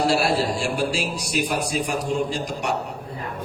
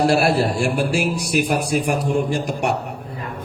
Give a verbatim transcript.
Standar aja, yang penting sifat-sifat hurufnya tepat.